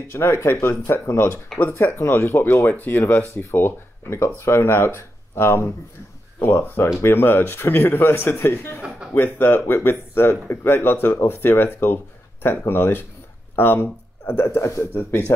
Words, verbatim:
Generic capability and technical knowledge. Well, the technical knowledge is what we all went to university for, and we got thrown out. Um, well, sorry, we emerged from university with, uh, with, with uh, a great lot of, of theoretical technical knowledge. Um, and, uh, uh, uh,